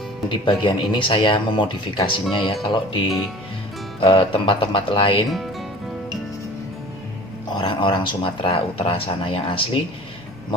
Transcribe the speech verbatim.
Di bagian ini saya memodifikasinya ya. Kalau di tempat-tempat uh, lain orang-orang Sumatera Utara sana yang asli